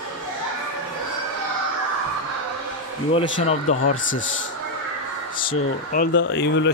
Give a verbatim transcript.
Evolution of the horses. So all the evolution